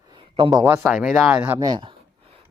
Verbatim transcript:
ต้องบอกว่าใส่ไม่ได้นะครับเนี่ย